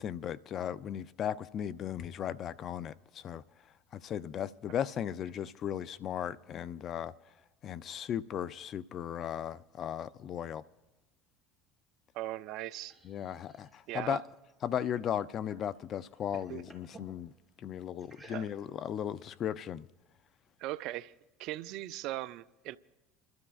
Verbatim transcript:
him, but uh, when he's back with me, boom, he's right back on it. So I'd say the best the best thing is they're just really smart and uh, and super super uh, uh, loyal. Oh, nice. Yeah. yeah. How about how about your dog? Tell me about the best qualities and some, give me a little give me a, a little description. Okay, Kinsey's um in